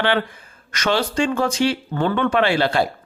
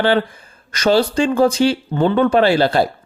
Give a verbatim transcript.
থানার শয়স্তিনগছি মণ্ডলপাড়া এলাকায়।